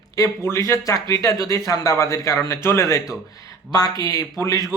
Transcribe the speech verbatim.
এই পুলিশের চাকরিটা যদি চাঁদাবাজির কারণে চলে যেত, বাকি পুলিশ